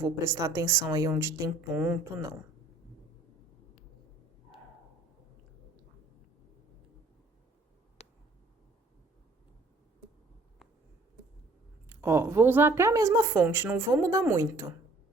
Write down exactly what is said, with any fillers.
vou prestar atenção aí onde tem ponto, não. Ó, vou usar até a mesma fonte, não vou mudar muito.